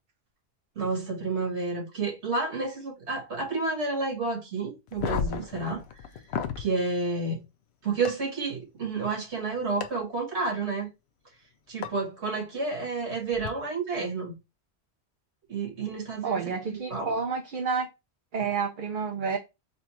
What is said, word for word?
Nossa, primavera. Porque lá nesses lu- a, a primavera lá é igual aqui no Brasil, será? Que é. Porque eu sei que. hum, Eu acho que é na Europa, é o contrário, né? Tipo, quando aqui é, é é verão, lá é inverno. E, e nos Estados Unidos é Olha, aqui que igual. informa que na, é, a primavera.